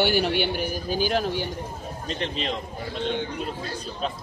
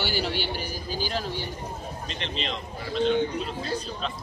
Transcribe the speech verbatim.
Hoy de noviembre, desde enero a noviembre. Mete el miedo, además de los números y los casos.